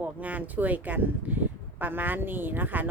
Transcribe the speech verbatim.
ออกงานช่วยกันประมาณนี้นะคะ